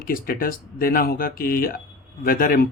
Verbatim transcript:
कि स्टेटस देना होगा कि वेदर